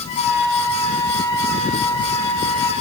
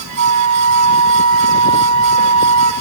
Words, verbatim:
(no speech)